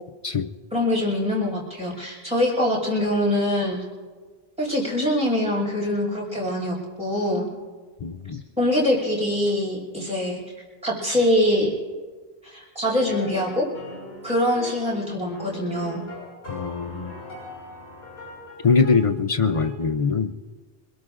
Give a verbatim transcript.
그치. 그런 게 좀 있는 것 같아요. 저희 과 같은 경우는 솔직히 교수님이랑 교류를 그렇게 많이 없고, 음, 동기들끼리 이제 같이 과제 준비하고 그런 시간이 더 많거든요. 어, 동기들이랑 좀 시간을 많이 보내는구나.